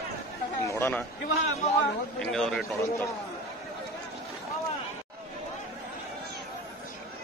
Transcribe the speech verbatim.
ನೋಡೋಣ ಹೆಂಗದವ ರೇಟ್ ನೋಡೋಂತ.